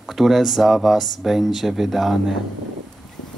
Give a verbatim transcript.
które za was będzie wydane.